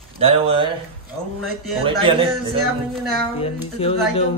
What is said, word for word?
Đây ông ơi. Ông lấy tiền đánh xem như nào. Tiền siêu